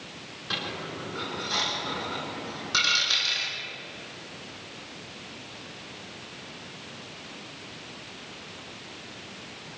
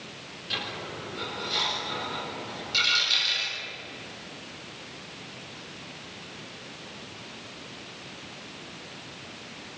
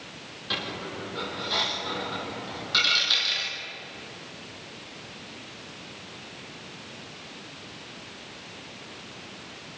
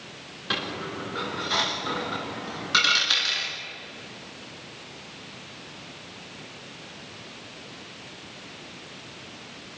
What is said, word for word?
(no speech)